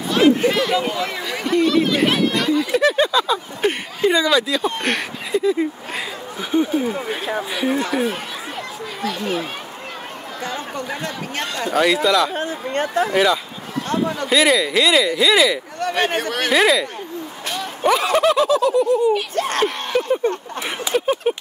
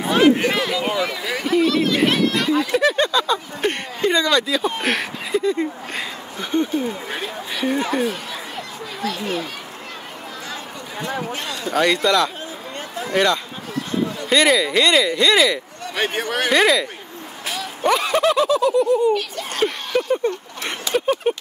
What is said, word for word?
Nó có phải tiêu. Ahí estará. Mira. Gire, gire, gire. Gire.